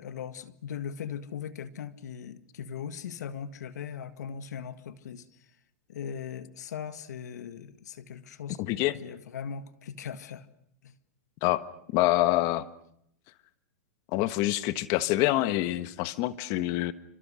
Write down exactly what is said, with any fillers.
Alors, de, le fait de trouver quelqu'un qui, qui veut aussi s'aventurer à commencer une entreprise. Et ça, c'est, c'est quelque C'est chose qui, qui est compliqué? vraiment compliqué à faire. Ah, bah, en vrai, faut juste que tu persévères, hein, et franchement, tu,